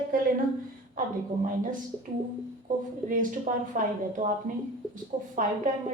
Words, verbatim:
कर लेना। अब देखो माइनस टू को रेज टू पावर फाइव है तो आपने उसको फाइव टाइम